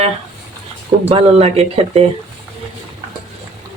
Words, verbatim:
খুব ভালো লাগে খেতে।